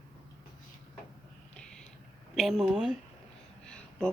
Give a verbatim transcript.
lemon,